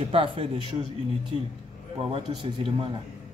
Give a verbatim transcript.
pas à faire des choses inutiles pour avoir tous ces éléments-là.